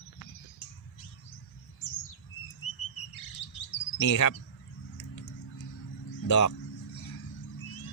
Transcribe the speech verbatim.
นี่ครับดอก